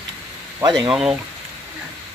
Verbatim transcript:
Quá trời ngon luôn.